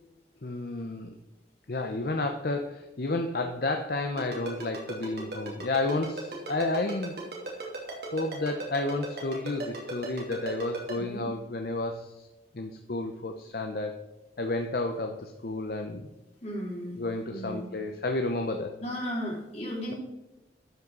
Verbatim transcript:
Hmm. Yeah, even after, even at that time, I don't like to be in home. Yeah, I once, I, I hope that I once told you the story that I was going out when I was in school, fourth standard. I went out of the school and Hmm. going to some place. Have you remember that? No, no, no. You didn't.